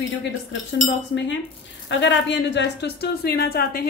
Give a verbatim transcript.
Video के description box में है। अगर आप ये एनर्जाइज क्रिस्टल्स लेना चाहते हैं